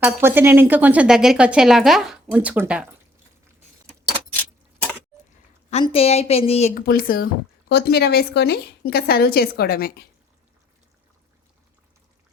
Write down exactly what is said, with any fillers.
కాకపోతే నేను ఇంకా కొంచెం దగ్గరికి వచ్చేలాగా ఉంచుకుంటా. అంతే, అయిపోయింది ఎగ్ పులుసు. కొత్తిమీర వేసుకొని ఇంకా సర్వ్ చేసుకోవడమే.